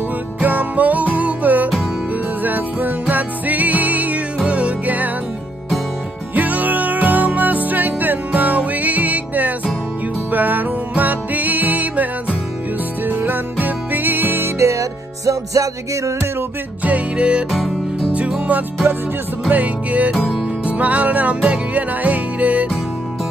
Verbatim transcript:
would come over, 'cause that's when I'd see you again. You're all my strength and my weakness, you battle my demons, you're still undefeated. Sometimes you get a little bit jaded, too much pressure just to make it. Smiling and I make it and I hate it.